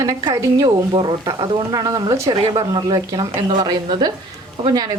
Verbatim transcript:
അങ്ങനെ കരിഞ്ഞു പോകും പൊറോട്ട. അതുകൊണ്ടാണ് നമ്മൾ ചെറിയ ബർണറിൽ വെക്കണം എന്ന് പറയുന്നത്. അപ്പോൾ ഞാനിത്